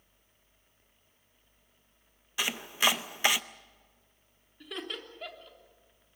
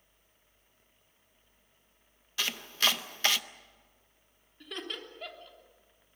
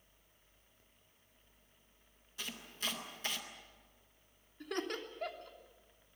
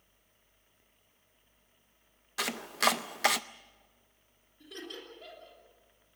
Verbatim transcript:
(no speech)